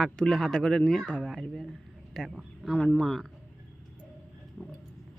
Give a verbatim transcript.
শাক তুলে হাতে করে নিয়ে তবে আসবে। দেখো আমার মা।